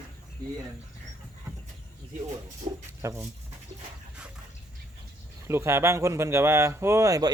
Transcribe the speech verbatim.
สีสีโอ้ครับผมลูกค้าบางคนเพิ่นก็ว่าโอ้ยบ่